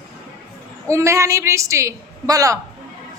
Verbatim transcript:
উম্মেহানি বৃষ্টি বলো।